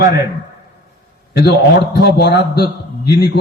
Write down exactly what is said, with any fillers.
পারেন, কিন্তু অর্থ বরাদ্দ যিনি